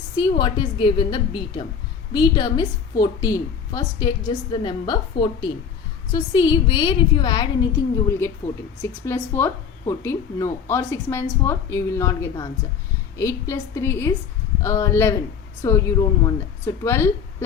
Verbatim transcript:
See what is given the B term. B term is fourteen. First take just the number fourteen. So see where if you add anything you will get fourteen. six plus four, fourteen, no. Or six minus four, you will not get the answer. eight plus three is uh, eleven. So you don't want that. So twelve plus